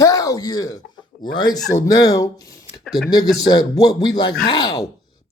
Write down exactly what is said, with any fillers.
Hell yeah. Right? So now the nigga said, what? We like, how?